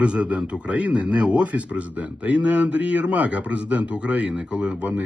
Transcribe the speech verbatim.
Президент України, не Офіс президента і не Андрій Єрмак, а президент України, коли вони